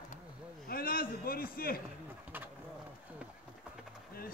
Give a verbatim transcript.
Haydi Boris'i.